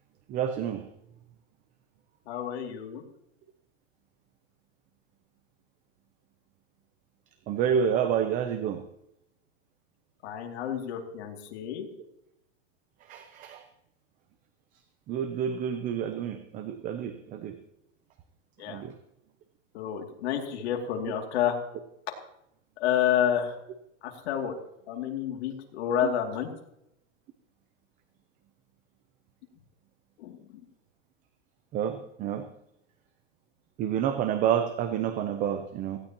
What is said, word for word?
Good afternoon. How are you? I'm very well. How about you? How's it going? Fine. How is your fiancé? Good, good, good, good. We're good. We're good. We're good. We're good. We're Yeah. good. So it's nice to hear from you after uh after what? How many weeks or rather months? Well, you know, we've been up and about. I've been up and about. You know,